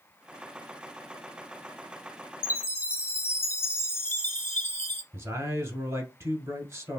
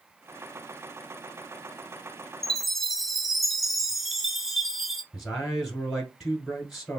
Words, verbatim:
His eyes were like two bright stars.